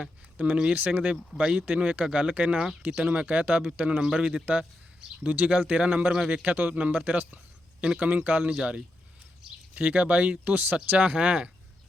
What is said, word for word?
ਤੇ ਮਨਵੀਰ ਸਿੰਘ ਦੇ ਬਾਈ ਤੈਨੂੰ ਇੱਕ ਗੱਲ ਕਹਿਣਾ ਕਿ ਤੈਨੂੰ ਮੈਂ ਕਹਿਤਾ ਵੀ ਤੈਨੂੰ ਨੰਬਰ ਵੀ ਦਿੱਤਾ। ਦੂਜੀ ਗੱਲ ਤੇਰਾ ਨੰਬਰ ਮੈਂ ਵੇਖਿਆ ਤਾਂ ਨੰਬਰ ਤੇਰਾ ਇਨਕਮਿੰਗ ਕਾਲ ਨਹੀਂ ਜਾ ਰਹੀ। ठीक है भाई, तू सच्चा है